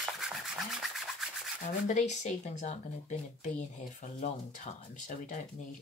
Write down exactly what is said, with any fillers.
Okay. Now remember, these seedlings aren't going to be in here for a long time, so we don't need